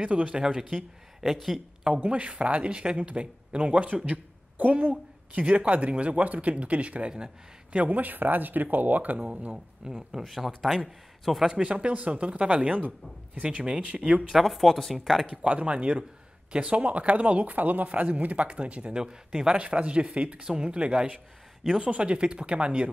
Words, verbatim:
mito do Osterheld aqui é que algumas frases, ele escreve muito bem. Eu não gosto de como que vira quadrinho, mas eu gosto do que, do que ele escreve, né? Tem algumas frases que ele coloca no, no, no Sherlock Time, são frases que me deixaram pensando, tanto que eu estava lendo recentemente e eu tirava foto assim, cara, que quadro maneiro, que é só uma, a cara do maluco falando uma frase muito impactante, entendeu? Tem várias frases de efeito que são muito legais, e não são só de efeito porque é maneiro,